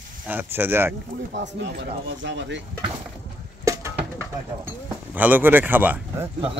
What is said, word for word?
আচ্ছা যাক, ভালো করে খাবা।